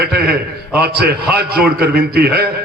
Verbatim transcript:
बैठे हैं, आपसे हाथ जोड़कर विनती है